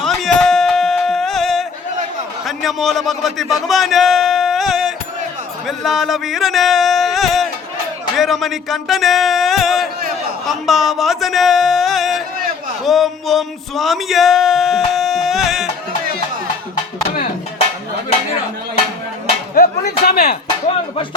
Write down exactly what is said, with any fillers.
கன்யமூல பகவதி பகவானே வெள்ளாள வீரனே வீரமணி கண்டனே பம்பா வாசனே ஓம் ஓம் சுவாமியே புனித சாமி